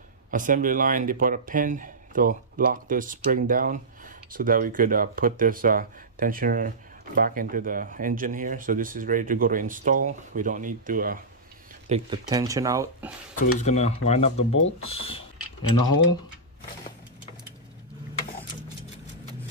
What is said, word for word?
assembly line, they put a pin to lock this spring down so that we could uh, put this uh, tensioner back into the engine here. So this is ready to go to install. We don't need to uh, take the tension out. So he's gonna line up the bolts in a hole.